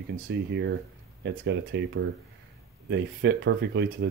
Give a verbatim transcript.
You can see here, it's got a taper. They fit perfectly to the